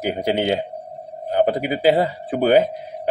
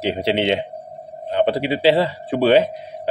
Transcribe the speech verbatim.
Okey, macam ni je. Ha, lepas tu kita test lah. Cuba eh.